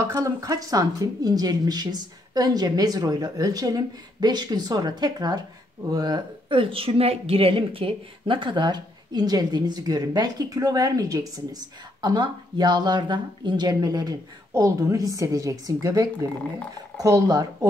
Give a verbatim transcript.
Bakalım kaç santim incelmişiz. Önce mezro ile ölçelim. beş gün sonra tekrar ölçüme girelim ki ne kadar inceldiğinizi görün. Belki kilo vermeyeceksiniz ama yağlarda incelmelerin olduğunu hissedeceksin. Göbek bölümü, kollar,